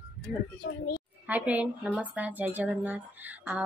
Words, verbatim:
Hi friend, नमस्कार, जय जगन्नाथ।